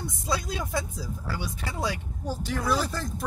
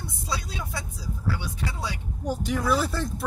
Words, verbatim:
slightly offensive. I was kind of like, well, do you really think